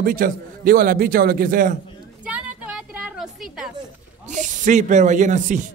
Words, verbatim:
Bichas, digo a las bichas o lo que sea. Ya no te voy a tirar rositas. Sí, pero ballena sí.